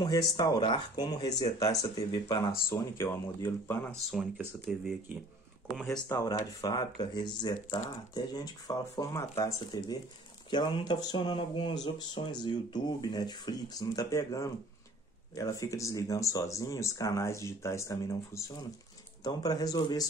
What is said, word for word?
Como restaurar, como resetar essa T V Panasonic, é uma modelo Panasonic essa T V aqui. Como restaurar de fábrica, resetar, até gente que fala formatar essa T V, porque ela não está funcionando algumas opções, YouTube, Netflix, não está pegando. Ela fica desligando sozinha, os canais digitais também não funcionam. Então, para resolver esse